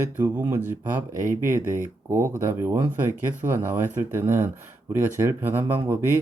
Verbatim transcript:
두 부문집합 에이 비에 대해 있고, 그 다음에 원소의 개수가 나와 있을 때는 우리가 제일 편한 방법이